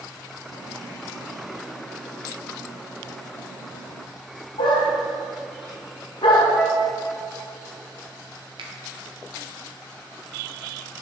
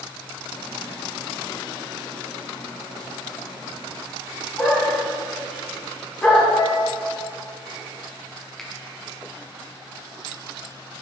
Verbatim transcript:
(no speech)